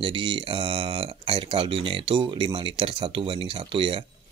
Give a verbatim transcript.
Jadi uh, air kaldunya itu lima liter satu banding satu ya.